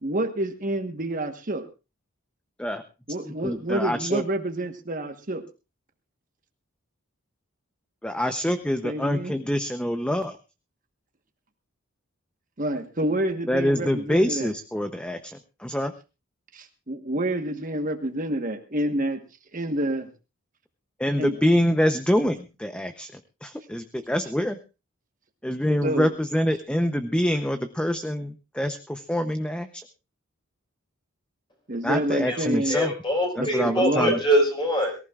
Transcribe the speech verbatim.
what is in the Ashuk? Yeah. What what, what, is, what represents the Ashuk? The Ashuk is the unconditional love. Right. So where is it? That is the basis at? For the action. I'm sorry. Where is it being represented at? In that, in the, in the being that's doing the action. It's, that's where it's being so, represented in the being or the person that's performing the action. Not the action itself. Both that's what I was talking about. Just one.